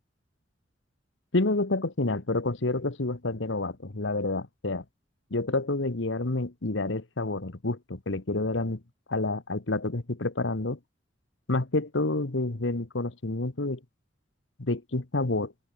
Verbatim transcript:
Sí me gusta cocinar, pero considero que soy bastante novato, la verdad. O sea, yo trato de guiarme y dar el sabor, el gusto que le quiero dar a mi- a la- al plato que estoy preparando, más que todo desde mi conocimiento de, de qué sabor